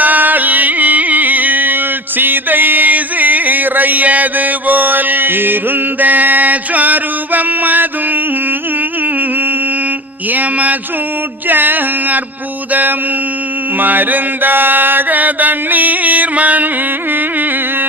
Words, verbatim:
சிதை சீரையது போல் இருந்த சொருபம் அதும் யமசூட்ச அற்புதமும் மருந்தாக தண்ணீர் மண்